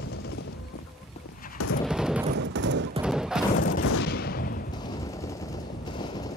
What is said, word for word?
(no speech)